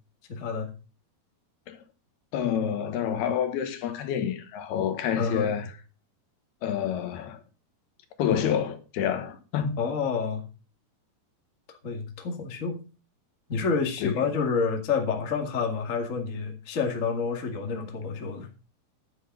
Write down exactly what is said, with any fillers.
其他的？呃，当然我还我比较喜欢看电影，然后看一嗯，些呃脱口秀这样。哦，脱脱口秀，你是喜欢对，就是在网上看吗？还是说你现实当中是有那种脱口秀的？